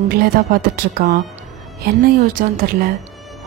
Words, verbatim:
உங்களே தான் பார்த்துட்ருக்கான். என்ன யோசிச்சான்னு தெரில.